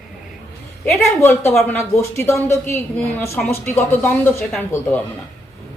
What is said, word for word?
এটা আমি বলতে পারবো না, গোষ্ঠীদ্বন্দ্ব কি সমষ্টিগত দ্বন্দ্ব সেটা আমি বলতে পারবো না।